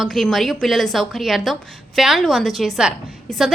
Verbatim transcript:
మరియు పిల్లల సౌకర్యార్థం ఫ్యాన్లు అందజేశారు. ఈ